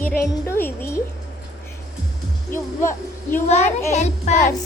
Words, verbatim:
ఈ రెండు ఇవి యువర్ హెల్పర్స్.